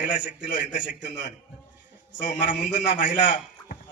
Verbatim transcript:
మహిళా శక్తిలో ఎంత శక్తి ఉందో అని. సో మన ముందున్న మహిళా